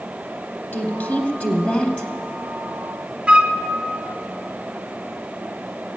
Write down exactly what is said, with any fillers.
Did Keith do that?